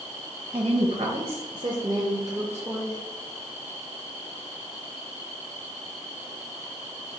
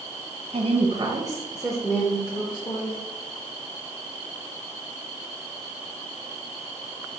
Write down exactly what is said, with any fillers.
At any price? Says the man with the bookstore.